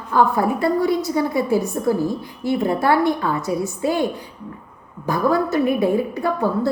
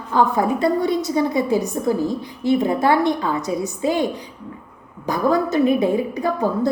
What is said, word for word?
ఆ ఫలితం గురించి కనుక తెలుసుకొని ఈ వ్రతాన్ని ఆచరిస్తే భగవంతుణ్ణి డైరెక్ట్గా పొంద